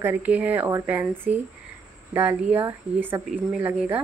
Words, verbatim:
करके है और पेंसी डालिया ये सब इनमें लगेगा।